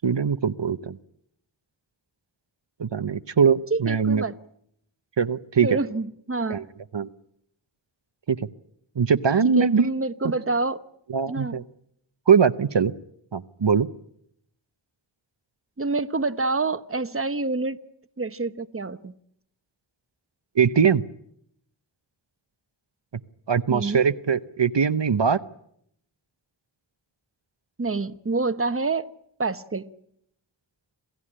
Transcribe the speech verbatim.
Sweden को बोलते हैं, पता नहीं, छोड़ो। ठीक मैं है, कोई मैं बात चलो ठीक है। चलो। हाँ कनाडा, हाँ ठीक है। जापान ठीक है, में तुम भी मेरे को कुछ बताओ। नाम हाँ, है, कोई बात नहीं, चलो। हाँ बोलो। तुम मेरे को बताओ, एसआई यूनिट प्रेशर का क्या होता है? एटीएम, हम्म। एटमॉस्फेरिक, एटीएम नहीं, बार। नहीं, वो होता है पास्कल।